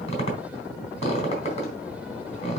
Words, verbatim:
(no speech)